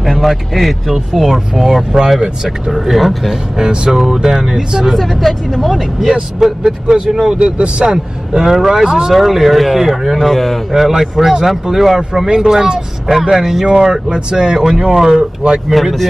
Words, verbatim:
and like eight till four for private sector. Yeah. Okay. And so then it's. It's only uh, seven thirty in the morning. Yes, but but because you know the the sun uh, rises oh, earlier yeah. here. You know, yeah. uh, like for example, you are from England, and then in your let's say on your like meridian.